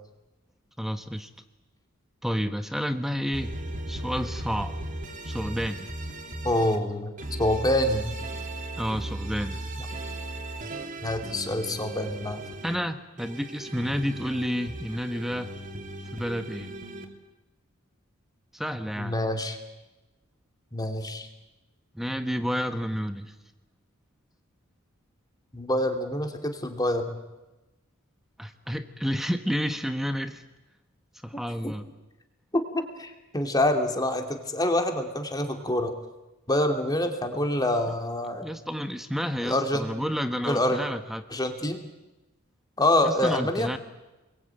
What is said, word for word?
خلاص قشطة. طيب أسألك بقى إيه سؤال صعب. ثعباني. اوه ثعباني. اه ثعباني. هات السؤال الثعباني معاك. أنا هديك اسم نادي تقول لي النادي ده في بلد إيه. سهلة يعني. ماشي ماشي. نادي بايرن ميونخ. بايرن ميونخ اكيد في البايرن. ليه ليه مش في ميونخ؟ سبحان الله. مش عارف بصراحة، انت بتسأل واحد ما بيفهمش حاجة في الكورة. بايرن ميونخ هنقول يا آه، اسطى من اسمها يا اسطى، ما أنا الأرجنت بقول لك ده أنا قلتها لك حتى. الأرجنتين. يا اه اسطى آه، أنا قلتها. ألمانيا.